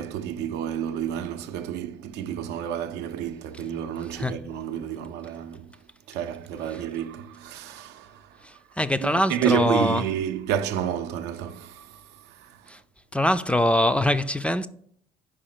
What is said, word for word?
piatto tipico e loro dicono il nostro piatto tipico sono le patatine fritte, quindi loro non ci vedono, capito? Dicono vabbè, cioè le patatine fritte. Eh, che tra l'altro... Invece poi piacciono molto in realtà. Tra l'altro, ora che ci penso,